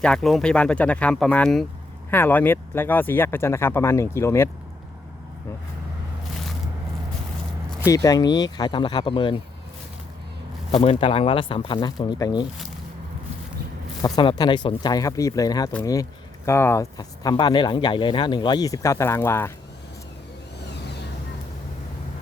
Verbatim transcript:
จากโรงพยาบาลประจันตคามประมาณห้าร้อยเมตรแล้วก็สี่แยกประจันตคามประมาณหนึ่งกิโลเมตรที่แปลงนี้ขายตามราคาประเมินประเมินตารางวาละสามพันนะตรงนี้แปลงนี้ครับสำหรับท่านใดสนใจครับรีบเลยนะฮะตรงนี้ก็ทำบ้านได้หลังใหญ่เลยนะฮะหนึ่งร้อยยี่สิบเก้าตารางวา